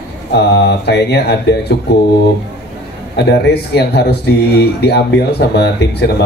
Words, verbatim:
uh, kayaknya ada cukup ada risk yang harus di, diambil sama tim sinema